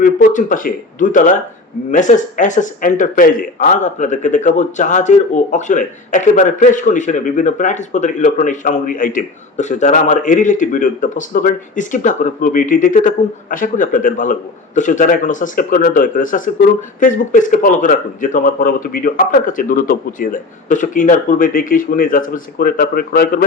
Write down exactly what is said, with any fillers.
পশ্চিম পাশে দুই তলা মেসেজ এস এস এন্টারপ্রাইজে আজ আপনাদেরকে দেখাবো জাহাজের ও অকশনের একেবারে ফ্রেশ কন্ডিশনে বিভিন্ন প্র্যাকটিস পদের ইলেকট্রনিক সামগ্রী আইটেম। তো যারা আমার এই রিলেটেড ভিডিও দিতে পছন্দ করেন স্কিপ না করে পুরো ভিডিওটি দেখতে থাকুন, আশা করি আপনাদের ভালো লাগবে। তো যারা এখনো সাবস্ক্রাইব করেন দয়া করে সাবস্ক্রাইব করুন, ফেসবুক পেজকে ফলো করে রাখুন যেহেতু আমার পরবর্তী ভিডিও আপনার কাছে দ্রুত পৌঁছে যায়। দর্শক কিনার পূর্বে দেখে শুনে যাচাই করে তারপরে ক্রয় করবেন।